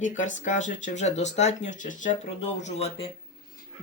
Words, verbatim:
лікар скаже, чи вже достатньо, чи ще продовжувати.